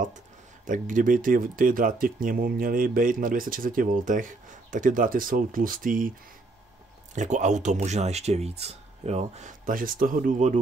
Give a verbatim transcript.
tak kdyby ty, ty dráty k němu měly být na dvě stě třicet voltech, tak ty dráty jsou tlustý jako auto, možná ještě víc. Jo? Takže z toho důvodu